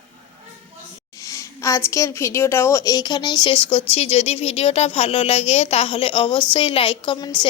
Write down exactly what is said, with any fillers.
আজকের ভিডিওটাও এইখানেই শেষ করছি। যদি ভিডিওটা ভালো লাগে তাহলে অবশ্যই লাইক কমেন্ট